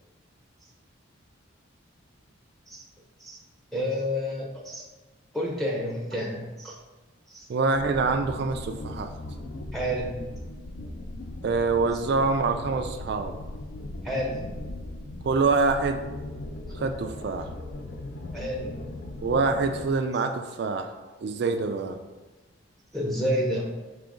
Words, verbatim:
آه، قول تاني قول تاني. واحد عنده خمس تفاحات. حلو. آه، وزعهم على خمس أصحاب. حلو. كل واحد خد تفاح. حلو. واحد فضل معاه تفاح، ازاي ده بقى؟ ازاي ده؟